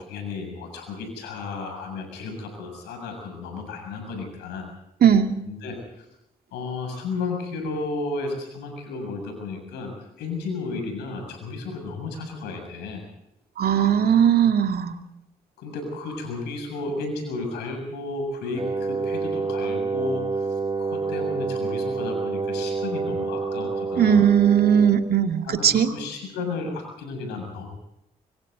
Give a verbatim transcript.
당연히 뭐 전기차 하면 기름값보다 싸다 그건 너무 당연한 거니까. 음. 근데 어 삼만 킬로에서 사만 킬로 몰다 보니까 엔진 오일이나 정비소를 너무 자주 가야 돼. 아. 근데 그 정비소 엔진 오일 갈고 브레이크 패드도 갈고 그것 때문에 정비소 가다 보니까 시간이 너무 아까워지더라고. 음, 음, 나는 그치? 그 시간을 아끼는 게 나는 너무